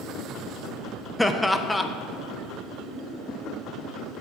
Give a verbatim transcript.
(no speech)